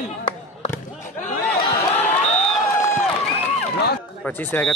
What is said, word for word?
पच्चीस